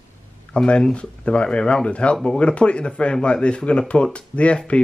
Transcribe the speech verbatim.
and then the right way around would help, but we're going to put it in a frame like this. We're going to put the F P